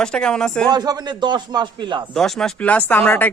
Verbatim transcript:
বয়সটা কেমন আছে? বয়স হবে না দশ মাস প্লাস। দশ মাস প্লাস। আমরা